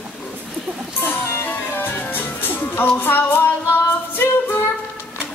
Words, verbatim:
Oh, how I love to burp.